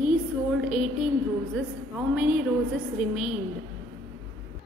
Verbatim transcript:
He sold eighteen roses. How many roses remained?